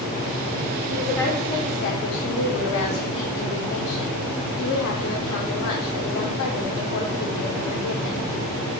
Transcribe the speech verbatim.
He was very pleased that which he knew you were allowed to eat for the occasion. He would have you have come your lunch, and we had plenty of the boiled food we had prepared for him.